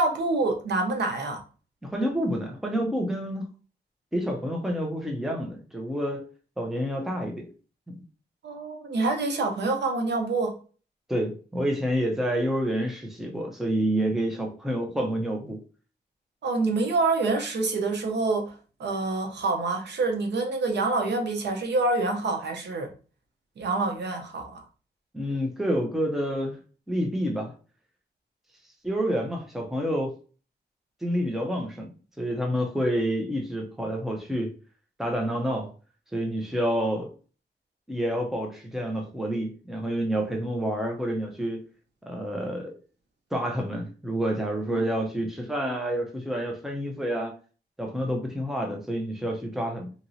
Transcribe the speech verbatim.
尿布难不难呀？换尿布不难，换尿布跟给小朋友换尿布是一样的，只不过老年人要大一点。哦，你还给小朋友换过尿布？对，我以前也在幼儿园实习过，所以也给小朋友换过尿布。哦，你们幼儿园实习的时候，呃，好吗？是你跟那个养老院比起来，是幼儿园好还是养老院好啊？嗯，各有各的利弊吧。幼儿园嘛，小朋友精力比较旺盛，所以他们会一直跑来跑去，打打闹闹，所以你需要也要保持这样的活力，然后因为你要陪他们玩儿，或者你要去呃抓他们。如果假如说要去吃饭啊，要出去玩，要穿衣服呀，小朋友都不听话的，所以你需要去抓他们。